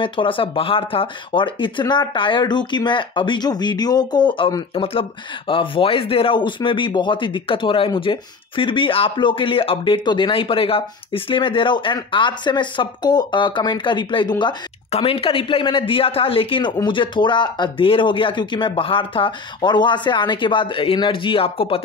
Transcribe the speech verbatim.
मैं थोड़ा सा बाहर था और इतना टायर्ड हूं कि मैं अभी जो वीडियो को आ, मतलब वॉइस दे रहा हूं उसमें भी बहुत ही दिक्कत हो रहा है मुझे, फिर भी आप लोगों के लिए अपडेट तो देना ही पड़ेगा, इसलिए मैं दे रहा हूं। एंड आज से मैं सबको कमेंट का रिप्लाई दूंगा। कमेंट का रिप्लाई मैंने दिया था लेकिन मुझे थोड़ा देर हो गया क्योंकि मैं बाहर था और वहां से आने के बाद एनर्जी आपको पता